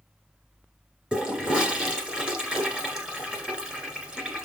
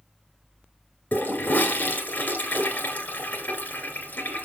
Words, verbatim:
(no speech)